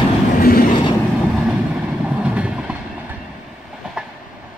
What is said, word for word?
(no speech)